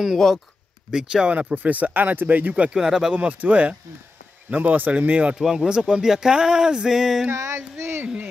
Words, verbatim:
Walk, Big Chawa na Professor Anna Tibaijuka akiwa na Raba Goma Software. Hmm. Naomba wasalimie watu wangu. Unaweza kuambia cousin. Cousin.